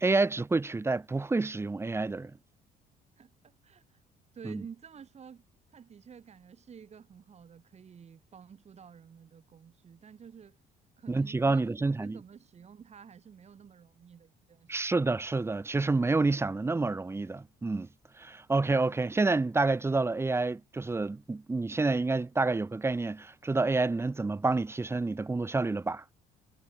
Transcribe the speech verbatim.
A I 只会取代不会使用 A I 的人。对嗯，你这么说，它的确感觉是一个很好的可以帮助到人们的工具，但就是可能提高你的能你要学生产力。会怎么使用它，还是没有那么容易的这件事情。是的，是的，其实没有你想的那么容易的。嗯，OK OK，现在你大概知道了 A I，就是你你现在应该大概有个概念，知道 A I 能怎么帮你提升你的工作效率了吧？